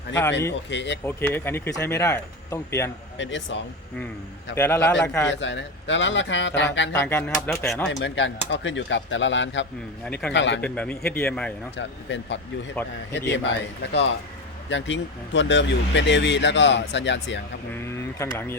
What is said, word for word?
อันนี้เป็น โอ เค เอ็กซ์ โอ เค เอ็กซ์ อันนี้คือใช้ไม่ได้ต้องเปลี่ยนเป็น เอส สอง อืมแต่ละร้านราคาแต่ละร้านราคาต่างกันต่างกันครับแล้วแต่เนาะไม่เหมือนกันก็ขึ้นอยู่กับแต่ละร้านครับอืมอันนี้ข้างหลังจะเป็นแบบนี้ เอช ดี เอ็ม ไอ เนาะจะเป็นพอร์ต ยู เอช ดี เอ็ม ไอ แล้วก็ยังทิ้งทวนเดิมอยู่เป็น เอ วี แล้วก็สัญญาณเสียงครับอืมข้างหลังนี้